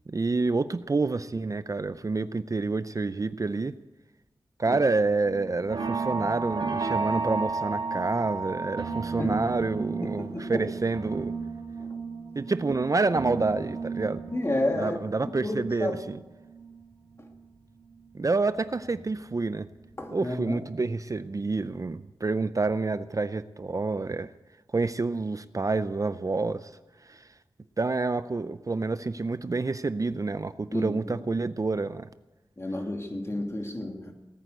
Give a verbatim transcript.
E outro povo, assim, né, cara? Eu fui meio pro interior de Sergipe ali. Cara, é- era funcionário me chamando pra almoçar na casa, era funcionário oferecendo. E, tipo, não era na maldade, tá ligado? Dava, É, dava pra tudo perceber, sabe. assim. Eu até que eu aceitei e fui, né? Eu fui muito Aham. bem recebido, perguntaram minha trajetória, conheci os pais, os avós. Então, é uma, cu- pelo menos eu senti muito bem recebido, né? Uma cultura muito Sim. acolhedora, né? É, nordestino tem muito isso, né, cara?